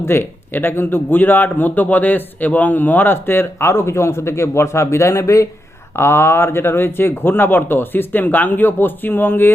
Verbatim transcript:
মধ্যে এটা কিন্তু গুজরাট, মধ্যপ্রদেশ এবং মহারাষ্ট্রের আরও কিছু অংশ থেকে বর্ষা বিদায় নেবে। আর যেটা রয়েছে ঘূর্ণাবর্ত সিস্টেম গাঙ্গেয় পশ্চিমবঙ্গের